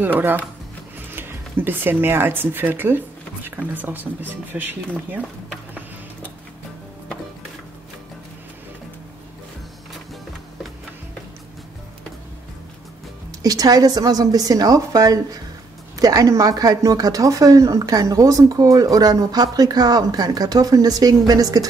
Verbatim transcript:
oder ein bisschen mehr als ein Viertel. Ich kann das auch so ein bisschen verschieben hier. Ich teile das immer so ein bisschen auf, weil der eine mag halt nur Kartoffeln und keinen Rosenkohl oder nur Paprika und keine Kartoffeln. Deswegen, wenn es getrennt